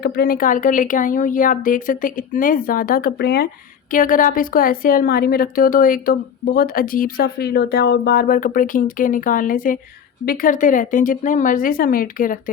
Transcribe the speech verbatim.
कपड़े निकाल कर लेके आई हूँ। ये आप देख सकते हैं इतने ज़्यादा कपड़े हैं कि अगर आप इसको ऐसे अलमारी में रखते हो तो एक तो बहुत अजीब सा फील होता है और बार बार कपड़े खींच के निकालने से बिखरते रहते हैं, जितने मर्ज़ी समेट के रखते